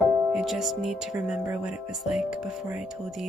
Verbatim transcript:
I just need to remember what it was like before I told you.